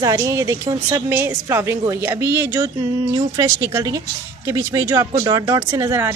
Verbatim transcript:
आ रही हैं, ये देखिए उन सब में फ्लावरिंग हो रही है। अभी ये जो न्यू फ्रेश निकल रही है के बीच में जो आपको डॉट डॉट से नज़र आ रही है